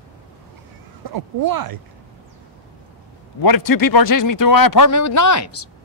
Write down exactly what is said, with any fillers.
Why? What if two people are chasing me through my apartment with knives?